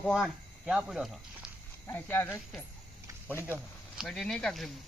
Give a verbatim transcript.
કોણ ક્યાં પડ્યો છો? અહીં ચાર રસ્તે પડી ગયો છો. બેટી નહીં કાઢી